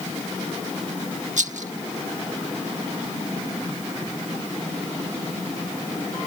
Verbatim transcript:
(no speech)